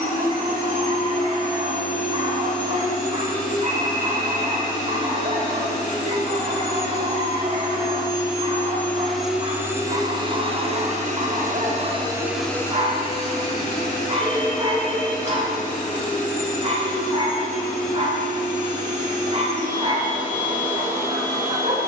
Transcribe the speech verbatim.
(no speech)